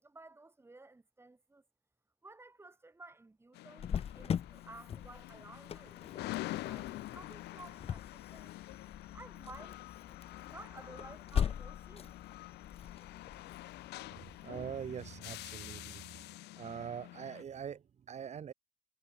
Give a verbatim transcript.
by those rare instances when I trusted my intuition instead to act while allowing my emotions to absorb consequences I might not otherwise have foreseen. Uh, yes, absolutely. Uh, I, I, I, and